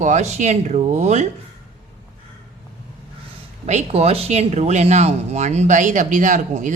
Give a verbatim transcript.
quotient rule by quotient rule என்ன one by இது அப்படிதான் இருக்கும். இது